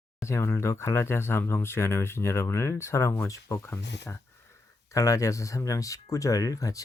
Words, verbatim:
안녕하세요. 오늘도 갈라디아서 암송 시간에 오신 여러분을 사랑하고 축복합니다. 갈라디아서 삼 장 십구 절 같이